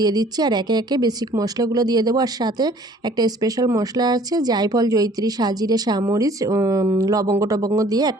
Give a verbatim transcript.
দিয়ে দিচ্ছি আর একে একে বেসিক মশলাগুলো দিয়ে দেবো। আর সাথে একটা স্পেশাল মশলা আছে জায়ফল, জয়িত্রী, সাজিরে, সামরিচ, লবঙ্গ টবঙ্গ দিয়ে